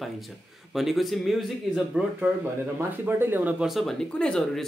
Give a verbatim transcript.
पाइन्छ भनेको चाहिँ music is a broad term भनेर माथिबाटै ल्याउन पर्छ भन्ने कुनै जरुरी